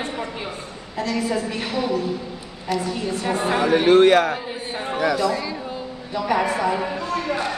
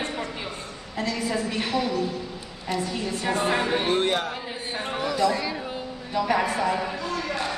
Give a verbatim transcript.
And then he says, be holy as he is holy. Hallelujah. Don't, don't backslide.